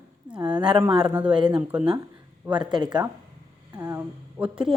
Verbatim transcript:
നിറം മാറുന്നത് വരെ നമുക്കൊന്ന് വറുത്തെടുക്കാം. ഒത്തിരി